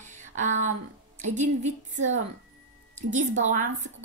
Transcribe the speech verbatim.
а, един вид а, дисбаланс,